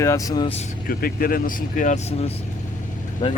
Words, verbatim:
kıyarsınız? Köpeklere nasıl kıyarsınız? Ben